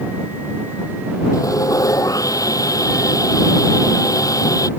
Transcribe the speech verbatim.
(no speech)